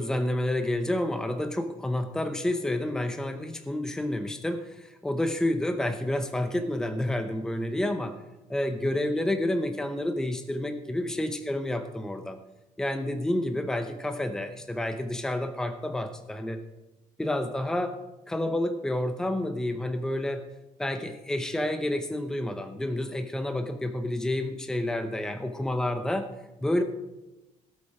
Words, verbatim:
düzenlemelere geleceğim ama arada çok anahtar bir şey söyledim. Ben şu ana kadar hiç bunu düşünmemiştim. O da şuydu, belki biraz fark etmeden de verdim bu öneriyi ama, eee, görevlere göre mekânları değiştirmek gibi bir şey çıkarımı yaptım oradan. Yani dediğin gibi belki kafede, işte, belki dışarıda, parkta, bahçede, hani, biraz daha kalabalık bir ortam mı diyeyim, hani, böyle, belki eşyaya gereksinim duymadan dümdüz ekrana bakıp yapabileceğim şeylerde, yani okumalarda böyle